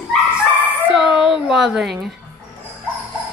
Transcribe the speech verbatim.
So loving.